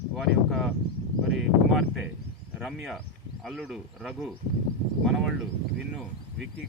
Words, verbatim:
వారి యొక్క మరి కుమార్తె రమ్య, అల్లుడు రఘు, మనవళ్ళు విన్ను, విక్కీ